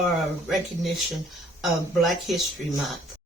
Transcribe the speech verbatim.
or recognition of Black History Month.